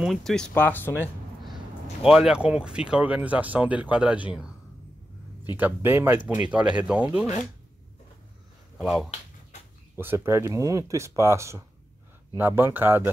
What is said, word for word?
muito espaço, né? Olha como fica a organização dele quadradinho. Fica bem mais bonito. Olha, redondo, né? Olha lá, ó. Você perde muito espaço na bancada.